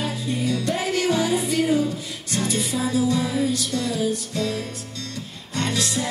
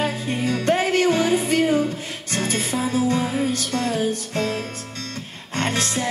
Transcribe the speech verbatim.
You, baby, what if you start to find the words, words, words? I just said